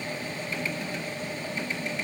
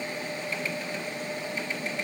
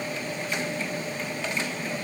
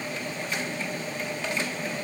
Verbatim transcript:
(no speech)